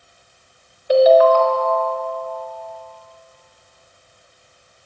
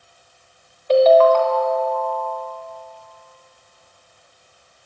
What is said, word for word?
(no speech)